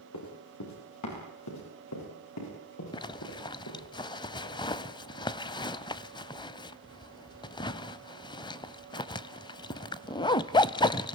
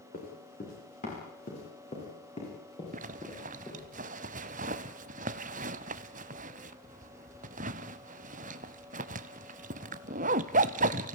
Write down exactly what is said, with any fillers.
(no speech)